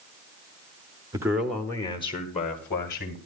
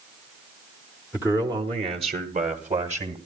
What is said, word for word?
The girl only answered by a flashing